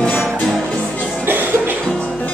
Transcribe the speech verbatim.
(no speech)